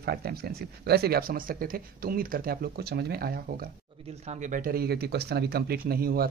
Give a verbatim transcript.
Five times cancel. तो ऐसे भी आप समझ सकते थे। तो उम्मीद करते हैं आप लोग को समझ में आया होगा। तो अभी दिल थाम के बैठे रहिए क्योंकि क्वेश्चन अभी कंप्लीट नहीं हुआ।